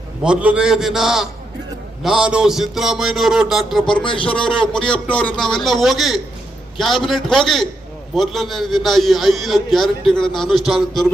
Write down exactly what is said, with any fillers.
ಮೊದಲನೆಯ ದಿನ ನಾನು, ಸಿದ್ದರಾಮಯ್ಯನವರು, ಡಾಕ್ಟರ್ ಪರಮೇಶ್ವರ್ ಅವರು, ಮುನಿಯಪ್ಪನವರು ನಾವೆಲ್ಲ ಹೋಗಿ ಕ್ಯಾಬಿನೆಟ್ ಹೋಗಿ ಮೊದಲನೇ ದಿನ ಈ ಐದು ಗ್ಯಾರಂಟಿಗಳನ್ನು ಅನುಷ್ಠಾನ ತರಬೇಕು.